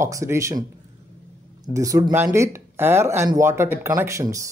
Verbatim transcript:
oxidation. This would mandate air and water connections.